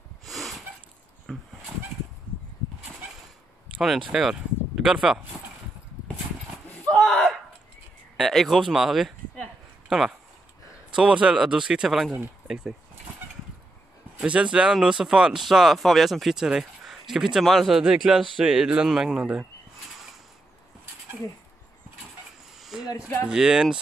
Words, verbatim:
Kom ind, skal godt. Du gør det før. Fuck! Ja, ikke råbe så meget, okay? Ja. Kom bare. Tro på dig selv, og du skal ikke tage for lang tid. Ikke det. Hvis jeg lander nu, så får, så får vi alle sammen pizza i dag. Vi skal pizza i morgen, så det er klart et eller andet mærke noget af det. Okay. Det er svært. Jens.